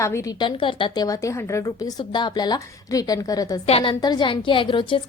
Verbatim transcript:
चावी रिटर्न करतात तेव्हा ते हंड्रेड रुपीज सुद्धा आपल्याला रिटर्न करत असतात. त्यानंतर जानकी ॲग्रोचेच